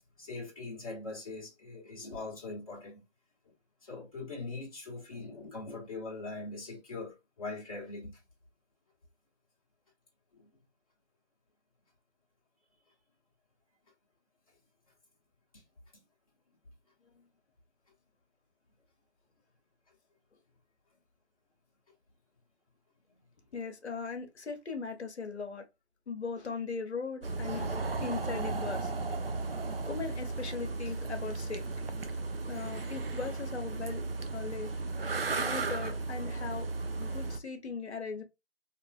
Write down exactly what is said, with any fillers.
Safety inside buses i- is also important. So people need to feel comfortable and secure while traveling. Yes, uh, and safety matters a lot, both on the road and inside the bus. Women especially think about safety. Uh, if buses are well uh, lit, monitored, and have good seating arrangement,